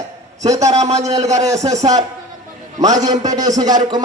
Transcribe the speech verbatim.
సీతారామాంజనేయులు గారు ఎస్ఎస్ఆర్, మాజీ ఎంపీటీసీ గారి కుమార్